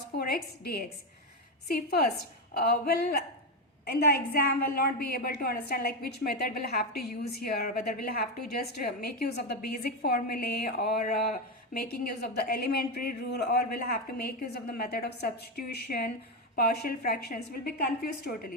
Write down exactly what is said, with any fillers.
four x dx. See first, uh, will in the exam will not be able to understand like which method we'll have to use here, whether we'll have to just uh, make use of the basic formulae or uh, making use of the elementary rule, or we'll have to make use of the method of substitution, partial fractions. Will be confused totally.